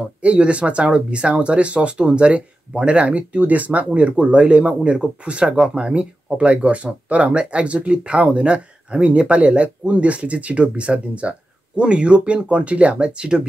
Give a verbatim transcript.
ए यो देशमा चाँडो भिसा आउँछ रे सस्तो हुन्छ रे भनेर हामी त्यो देशमा उनीहरुको लैलैमा उनीहरुको फुस्रा गफमा हामी अप्लाई गर्छौं तर हामीलाई एक्ज्याक्टली थाहा हुँदैन हामी नेपालीहरुलाई कुन देशले चाहिँ छिटो भिसा दिन्छ कुन युरोपियन कन्ट्रीले हामीलाई छिटो